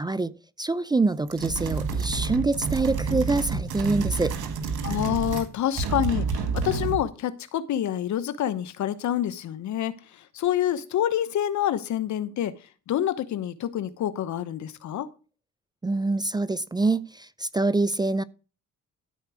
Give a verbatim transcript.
変わり、商品の独自性を一瞬で伝える工夫がされているんです。ああ、確かに。私もキャッチコピーや色使いに惹かれちゃうんですよね。そういうストーリー性のある宣伝ってどんな時に特に効果があるんですか？うーん、そうですね。ストーリー性の